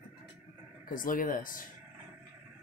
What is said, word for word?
Because look at this.